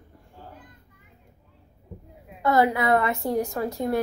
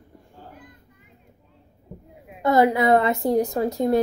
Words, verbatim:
Oh no, I've seen this one too many